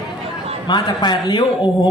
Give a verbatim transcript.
มาจากแปดริ้วโอ้โห